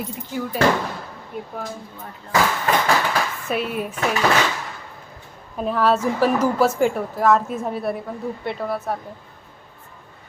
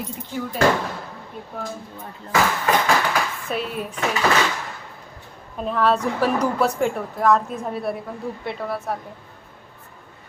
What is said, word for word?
किती क्यूट आहे हे पण वाटलं सही आहे सही आहे. आणि हा अजून पण धूपच पेटवतोय. आरती झाली तरी पण धूप पेटवणं चालू आहे.